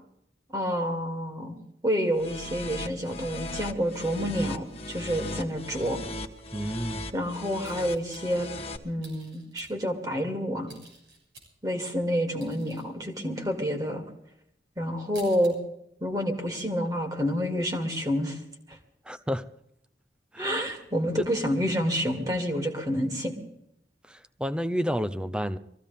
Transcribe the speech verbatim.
嗯，会有一些野生小动物，见过啄木鸟，就是在那儿啄。嗯，然后还有一些，嗯，是不是叫白鹭啊？类似那种的鸟，就挺特别的。然后，如果你不信的话，可能会遇上熊。我们都不想遇上熊，但是有这可能性。哇，那遇到了怎么办呢？